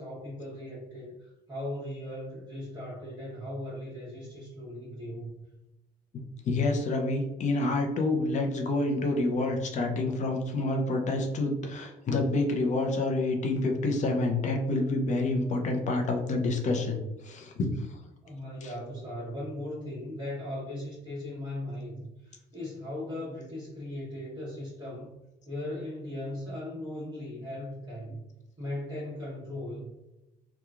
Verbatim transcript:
how people reacted, how real restarted, and how early resist slowly grew. Yes, Ravi. In R two, let's go into revolt starting from small protests to the big revolts of eighteen fifty-seven. That will be very important part of the discussion. Uh, yeah, Tushar, one more thing that always stays in my mind is how the British created a system where Indians unknowingly helped them maintain control